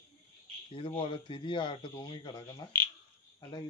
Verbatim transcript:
ഇതുപോലെ തിരിയായിട്ട് തൂങ്ങിക്കിടക്കുന്ന അല്ലെങ്കിൽ